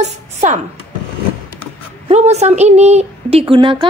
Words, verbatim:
Sum. Rumus sum ini digunakan